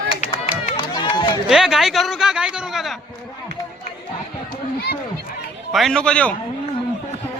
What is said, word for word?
ए घाई करू नका, घाई करू नका, फाईन नको देऊ.